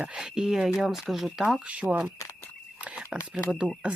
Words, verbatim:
І я вам скажу так, що з приводу